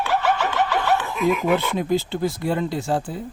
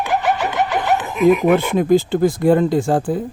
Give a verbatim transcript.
એક વર્ષની piece two piece guarantee સાથે